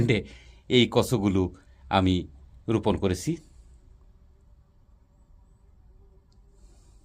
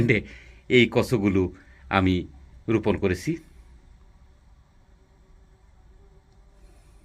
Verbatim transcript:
এই কচুগুলো আমি রোপণ করেছি।